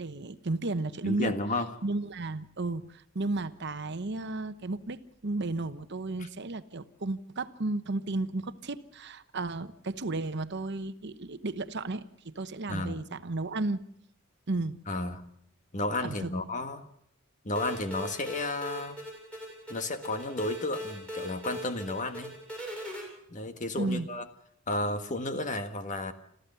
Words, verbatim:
để kiếm tiền là chuyện đương Kiếm tiền nhiên. đúng không? Nhưng mà ừ nhưng mà cái ờ, cái mục đích bề nổi của tôi sẽ là kiểu cung cấp thông tin, cung cấp tip. Ờ, cái chủ đề mà tôi định lựa chọn ấy thì tôi sẽ làm về À, dạng nấu ăn. Ừ, à, nấu ăn ẩm thì thực. nó nấu ăn thì nó sẽ nó sẽ có những đối tượng kiểu là quan tâm về nấu ăn ấy. Đấy, thí dụ như Ừ, ờ, phụ nữ này, hoặc là